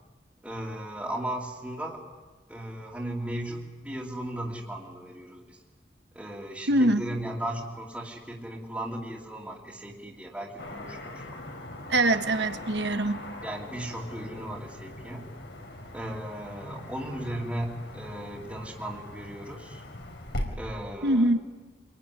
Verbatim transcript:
Ee, ama aslında e, hani mevcut bir yazılımın danışmanlığını veriyoruz biz. Ee, Hı hı. Şirketlerin, yani daha çok kurumsal şirketlerin kullandığı bir yazılım var, S A P diye, belki duymuştur. Evet, evet biliyorum. Yani birçok da ürünü var S A P'nin. Ee, Onun üzerine e, bir danışmanlık veriyoruz. Ee, Hı hı.